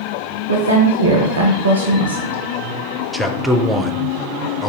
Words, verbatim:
with them here, with them close to us. Chapter one.